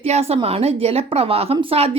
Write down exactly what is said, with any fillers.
വ്യത്യാസമാണ് ജലപ്രവാഹം സാധ്യത.